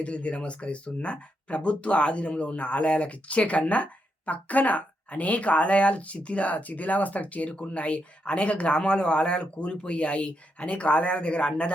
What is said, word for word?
చేతులెత్తి నమస్కరిస్తున్నా. ప్రభుత్వ ఆధీనంలో ఉన్న ఆలయాలకు ఇచ్చే కన్నా పక్కన అనేక ఆలయాలు శిథిల శిథిలావస్థకు చేరుకున్నాయి. అనేక గ్రామాలు ఆలయాలు కూలిపోయాయి. అనేక ఆలయాల దగ్గర అన్నదానం